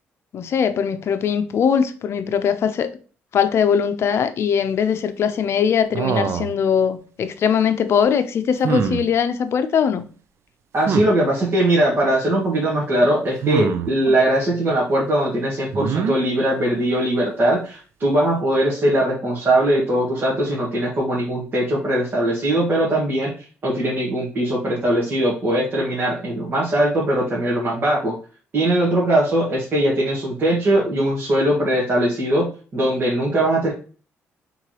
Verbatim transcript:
no sé, por mis propios impulsos, por mi propia fase- falta de voluntad y en vez de ser clase media, terminar Oh, siendo extremadamente pobre. ¿Existe esa hmm, posibilidad en esa puerta o no? Así lo hmm, que pasa es que, mira, para hacerlo un poquito más claro, es que hmm, la gracia es que con la puerta donde tienes cien por ciento ujú, libre albedrío, libertad, tú vas a poder ser la responsable de todos tus actos si no tienes como ningún techo preestablecido, pero también no tienes ningún piso preestablecido. Puedes terminar en lo más alto, pero también en lo más bajo. Y en el otro caso es que ya tienes un techo y un suelo preestablecido donde nunca vas a tener